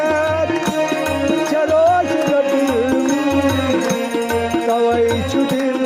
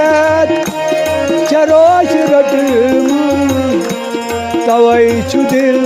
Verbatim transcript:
चरोश रट तवई चुदिल